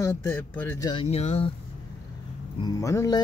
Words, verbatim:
ते पर जाइयां मन ले